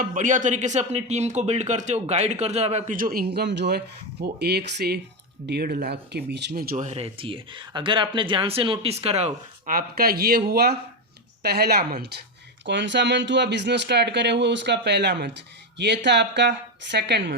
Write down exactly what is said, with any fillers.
बढ़िया तरीके से अपनी टीम को बिल्ड करते हो, गाइड करते हो, आपकी जो इनकम जो है वो एक से डेढ़ लाख के बीच में जो है रहती है। अगर आपने ध्यान से नोटिस करा हो, आपका ये हुआ पहला मंथ, कौन सा मंथ हुआ बिजनेस स्टार्ट करे हुए उसका पहला मंथ, ये था आपका सेकंड मंथ,